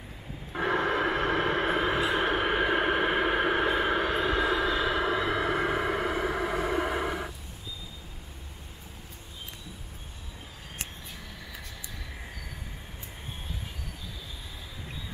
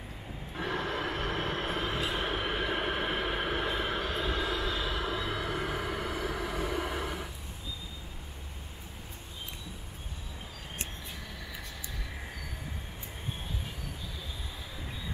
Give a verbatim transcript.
(no speech)